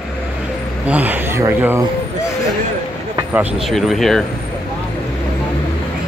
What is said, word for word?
Ah, here I go. Crossing the street over here.